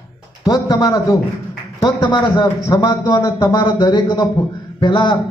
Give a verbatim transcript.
તો જ તમારા જો તો જ તમારા સમાજનો અને તમારા દરેકનો પહેલા